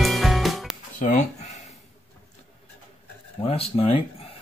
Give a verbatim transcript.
So, last night